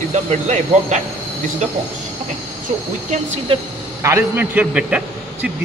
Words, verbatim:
is the better the above that, this is the pons. Okay, so we can see the arrangement here better. See,